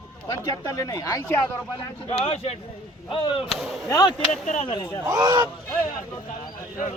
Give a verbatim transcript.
पंच्याहत्तर नाही ऐंशी हजार रुपयाला त्र्याहत्तर हजार